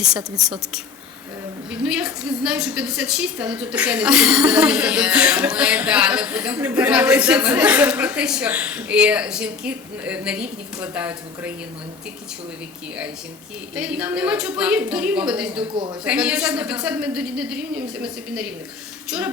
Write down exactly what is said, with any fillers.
п'ятдесят відсотків. Ну, я знаю, що п'ятдесят шість, але тут таке не буде. Ми не будемо вибиратися про те, що жінки на рівні вкладають в Україну, не тільки чоловіки, а й жінки. Та нам нема чого дорівнюватись до когось. п'ятдесят на п'ятдесят ми не дорівнюємося, ми собі на рівних.